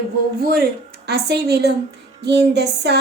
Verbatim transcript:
ஒவ்வொரு அசைவிலும் இந்த